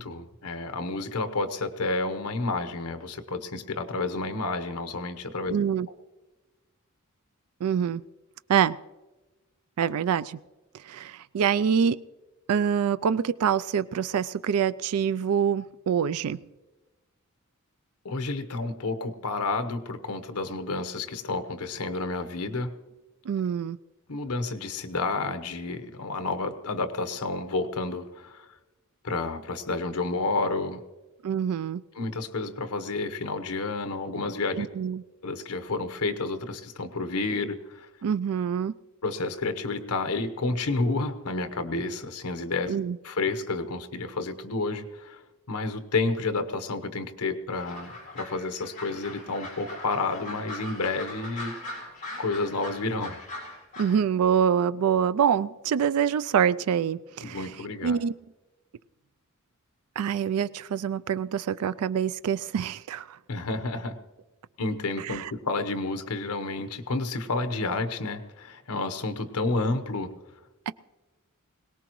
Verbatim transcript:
Tu eh, a música ela pode ser até uma imagem, né, você pode se inspirar através de uma imagem, não somente através do Hum. som. Uhum. É, é verdade. E aí, hã, como que tá o seu processo criativo hoje? Hoje ele tá um pouco parado por conta das mudanças que estão acontecendo na minha vida. Hum. Mudança de cidade, uma nova adaptação voltando pra pra cidade onde eu moro. Uhum. Muitas coisas pra fazer, final de ano, algumas viagens Uhum. que já foram feitas, outras que estão por vir. Uhum. O processo criativo ele tá ele continua na minha cabeça, assim, as ideias Hum. frescas, eu conseguiria fazer tudo hoje, mas o tempo de adaptação que eu tenho que ter pra pra fazer essas coisas, ele tá um pouco parado, mas em breve coisas novas virão. Uhum. Boa, boa. Bom, te desejo sorte aí. Muito obrigado. E ai, eu ia te fazer uma pergunta, só que eu acabei esquecendo. Entendo, quando se fala de música, geralmente quando se fala de arte, né, é um assunto tão amplo É.